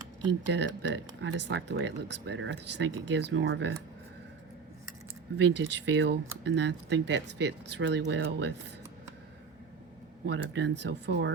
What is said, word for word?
inked up, but I just like the way it looks better. I just think it gives more of a vintage feel, and I think that fits really well with what I've done so far.